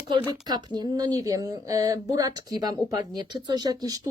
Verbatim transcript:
cokolwiek kapnie, no nie wiem, buraczki Wam upadnie, czy coś jakiś tu